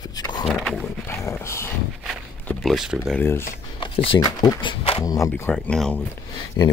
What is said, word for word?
This crap wouldn't pass. The blister, that is. It seems, oops, it might be cracked now, but anyway.